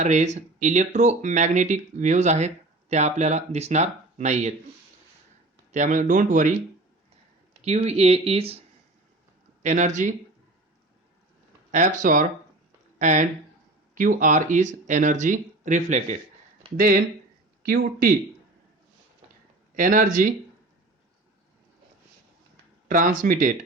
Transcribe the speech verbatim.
Raise electromagnetic waves आहेत त्या आपल्याला दिसणार नाही आहेत. त्यामुळे don't worry. Q A is energy absorb and Q R is energy reflected. Then Q T energy transmitted